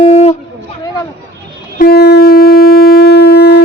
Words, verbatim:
হয়ে গেল।